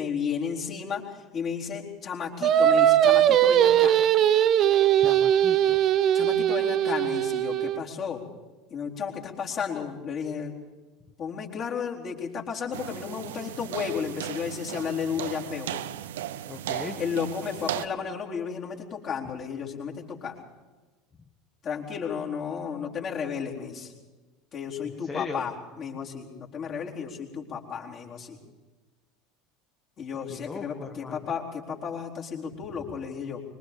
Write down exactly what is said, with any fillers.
me viene encima y me dice, chamaquito, me dice, chamaquito, ven acá. Chamaquito, chamaquito, ven acá. Me dice yo, ¿qué pasó? Y me dijo, chamo, ¿qué está pasando? Le dije, ponme claro de, de qué está pasando porque a mí no me gustan estos juegos. Le empecé yo a decir, si hablarle duro ya feo. Okay. El loco me fue a poner la mano en el hombro y yo le dije, no me estés tocando. Le dije yo, si no me estés tocando. Tranquilo, no, no, no te me rebeles, me dice. Que yo soy tu papá. Me dijo así, no te me rebeles que yo soy tu papá. Me dijo así. Y yo, ¿sí, ¿qué, qué, papá, ¿qué papá vas a estar haciendo tú, loco? Le dije yo.